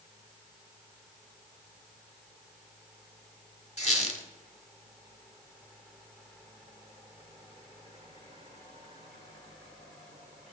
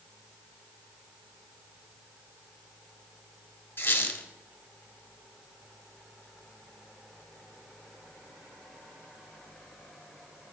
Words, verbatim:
(no speech)